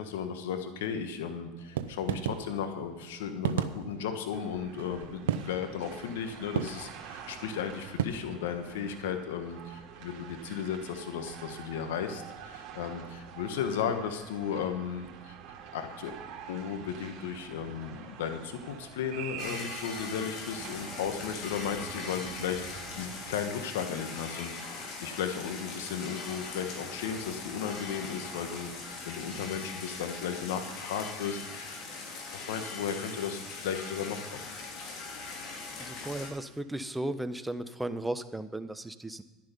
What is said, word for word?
sondern dass du sagst, okay, ich ähm, schaue mich trotzdem nach, schön, nach guten Jobs um und äh, werde dann auch fündig. Ne? Das ist, spricht eigentlich für dich und deine Fähigkeit, ähm, wenn du dir Ziele setzt, dass du, das, dass du die erreichst. Ähm, würdest du denn sagen, dass du ähm, aktuell unbedingt durch ähm, deine Zukunftspläne ähm, so gesellig bist und raus möchtest, oder meinst du, weil du vielleicht einen kleinen Rückschlag erlitten hast und dich vielleicht auch ein bisschen irgendwo vielleicht auch schämst, dass dir unangenehm ist, weil du, wenn du unter Menschen bist, da vielleicht nachgefragt wirst? Was meinst du, woher könnte das vielleicht sogar noch kommen? Also vorher war es wirklich so, wenn ich dann mit Freunden rausgegangen bin, dass ich diesen